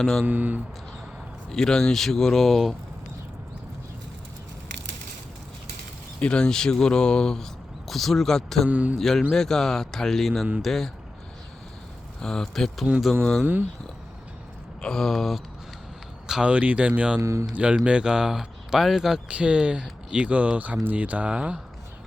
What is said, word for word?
는 이런 식으로 이런 식으로 구슬 같은 열매가 달리는데 어, 배풍등은 어, 가을이 되면 열매가 빨갛게 익어 갑니다.